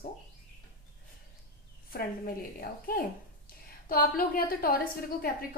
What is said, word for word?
को फ्रंट में ले लिया। ओके, तो आप लोग या तो टॉरस, विर्गो, कैप्रिकॉर्न